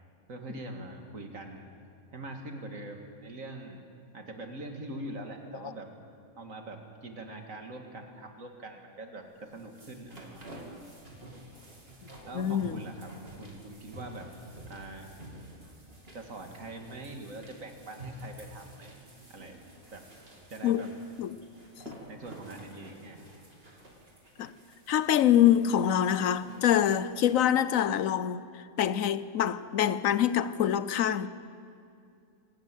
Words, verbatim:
เพื่อเพื่อที่จะมาคุยกันให้มากขึ้นกว่าเดิมในเรื่องอาจจะแบบเรื่องที่รู้อยู่แล้วแหละแต่ว่าแบบเอามาแบบจินตนาการร่วมกันทำร่วมกันมันก็แบบจะสนุกขึ้นอะไรอย่างเงี้ยแล้วของคุณล่ะครับคุณคุณคิดว่าแบบอ่าจะสอนใครไหมหรือว่าจะแบ่งปันให้ใครไปทำไหมอะไรแบบจะได้แบบในส่วนของงานอย่างนี้ไงถ้าเป็นของเรานะคะจะคิดว่าน่าจะลองแบ่งให้แบ่งแบ่งปันให้กับคนรอบข้าง